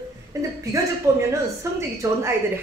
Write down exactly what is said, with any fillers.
근데 비교적 보면은 성적이 좋은 아이들이